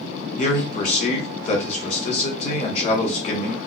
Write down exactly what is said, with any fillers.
Here he perceived that his rusticity and shallow skimming